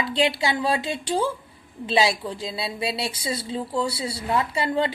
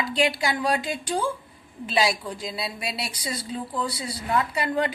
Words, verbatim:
get converted to glycogen, and when excess glucose is not converted